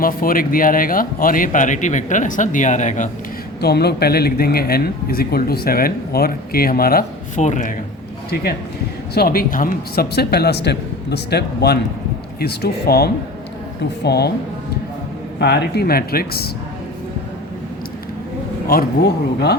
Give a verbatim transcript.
Four एक दिया रहेगा और ये पैरिटी वेक्टर ऐसा दिया रहेगा। तो हम लोग पहले लिख देंगे n is equal to seven और k हमारा फोर रहेगा, ठीक है। सो so, अभी हम सबसे पहला step, the step one is to form to form parity matrix, और वो होगा